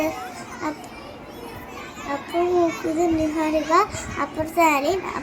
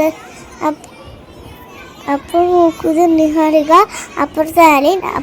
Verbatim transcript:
അപ്പോൾ മൂക്കുത് നിഹാരിക അപ്പുറത്ത് ആലിൻ